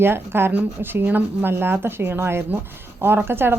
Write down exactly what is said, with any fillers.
കാരണം ക്ഷീണം വല്ലാത്ത ക്ഷീണമായിരുന്നു. ഉറക്കച്ചട